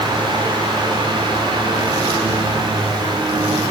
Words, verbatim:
(no speech)